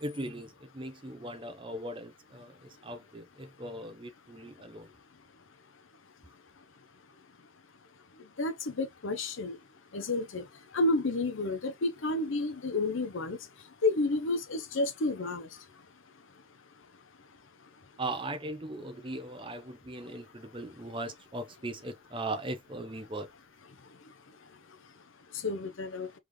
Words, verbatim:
It really is. It makes you wonder uh, what else uh, is out there if uh, we're truly alone. That's a big question, isn't it? I'm a believer that we can't be the only ones. The universe is just too vast. Uh, I tend to agree. Uh, I would be an incredible vast of space if, uh, if uh, we were. So, with that, I would